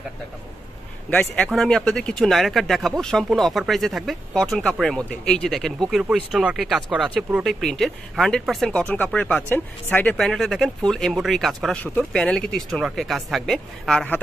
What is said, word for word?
Guys এখন আমি আপনাদের কিছু নায়রা কাট দেখাবো, সম্পূর্ণ অফার প্রাইসে থাকবে, কটন কাপড়ের মধ্যে। এই যে দেখেন বুকের উপর স্টোন ওয়ার্কের কাজ করা আছে, পুরোটাই প্রিন্টের, হান্ড্রেড পার্সেন্ট কটন কাপড়ের পাচ্ছেন। সাইডের প্যানেলটা দেখেন ফুল এমব্রয়ডারি কাজ করা সুতোর, প্যানেলে কিন্তু স্টোন ওয়ার্কের কাজ থাকবে। আর